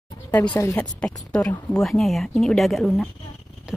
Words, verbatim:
Kita bisa lihat tekstur buahnya ya. Ini udah agak lunak. Tuh.